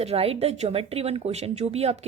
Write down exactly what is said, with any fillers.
right the geometry one question, जो भी आपके